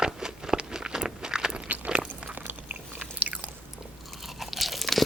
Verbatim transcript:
(no speech)